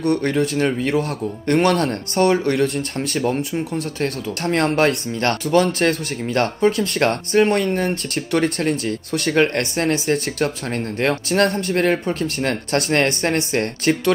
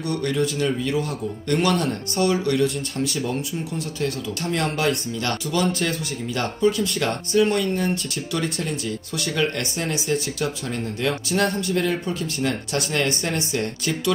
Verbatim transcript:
의료진을 위로하고 응원하는 서울 의료진 잠시 멈춤 콘서트에서도 참여한 바 있습니다. 두 번째 소식입니다. 폴킴씨가 쓸모있는 집, 집돌이 챌린지 소식을 에스엔에스에 직접 전했는데요. 지난 삼십일일 폴킴씨는 자신의 에스엔에스에 집돌이